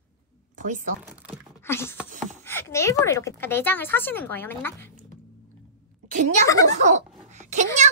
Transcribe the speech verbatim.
더 있어. 근데 일부러 이렇게 내장을 사시는 거예요, 맨날? 겠냐고! 겠냐고!